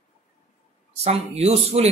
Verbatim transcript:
some useful